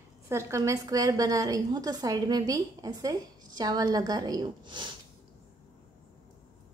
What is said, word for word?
Circle में square बना रही हूँ तो साइड में भी ऐसे चावल लगा रही हूँ।